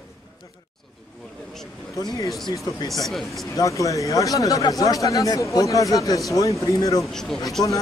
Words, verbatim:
To nije isto pitanje. Dakle, jasno je, zašto mi ne pokažete svojim primjerom što